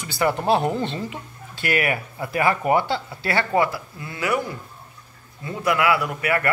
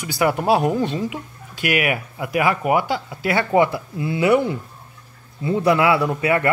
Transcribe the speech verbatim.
substrato marrom junto, que é a terracota. A terracota não muda nada no pH.